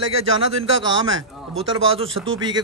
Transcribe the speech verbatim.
लेके जाना तो इनका काम है, बोतलबाज तो सत्तू पी के